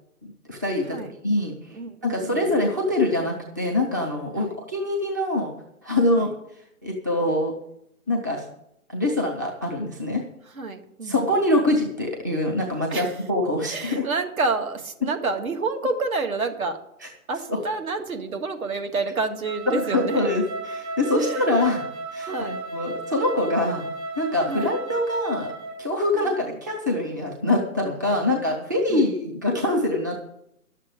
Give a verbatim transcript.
ふたりいた時に、はい、なんかそれぞれホテルじゃなくて、なんかあの、はい、お気に入りの、あの、えっと、なんか、レストランがあるんですね。はい。そこにろくじっていう、なんか待ち合わせ方法をして。なんか、なんか日本国内のなんか、明日何時にどこどこでみたいな感じですよね。で、そしたら、はい、その子が、なんかフライトが強風かなんかでキャンセルになったのか、なんかフェリーがキャンセルになっ